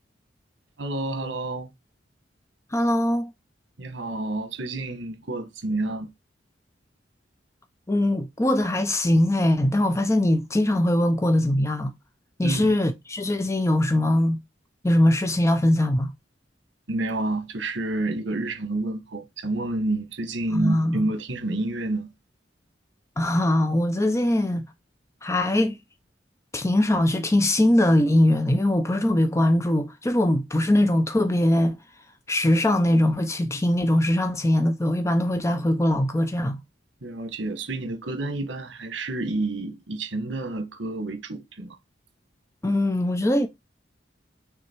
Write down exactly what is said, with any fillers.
h e l l o h e l l o Hello，你好，最近过得怎么样？嗯，过得还行哎，但我发现你经常会问过得怎么样。你嗯，是是最近有什么有什么事情要分享吗？没有啊，就是一个日常的问候，想问问你最近有没有啊听什么音乐呢？啊，我最近还挺少去听新的音乐的，因为我不是特别关注，就是我不是那种特别时尚那种会去听那种时尚前沿的歌，我一般都会在回顾老歌这样。了解，所以你的歌单一般还是以以前的歌为主，对吗？嗯，我觉得。